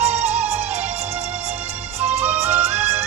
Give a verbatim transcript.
(no speech)